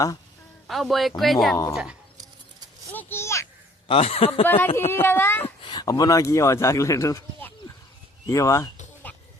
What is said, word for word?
అబ్బా నాకు ఇయ్యవా చాక్లెట్ ఇయ్యవా